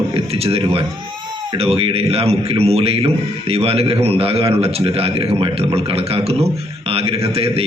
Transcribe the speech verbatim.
എത്തിച്ചു തരുവാൻ ഇടവകയുടെ എല്ലാ മുക്കിലും മൂലയിലും ദൈവാനുഗ്രഹം ഉണ്ടാകാനുള്ള അച്ഛൻ്റെ ഒരു ആഗ്രഹമായിട്ട് നമ്മൾ കണക്കാക്കുന്നു. ആഗ്രഹത്തെ